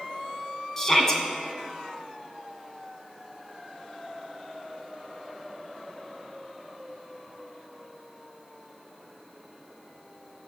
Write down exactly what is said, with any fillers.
Shit!